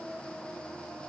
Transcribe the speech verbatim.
(no speech)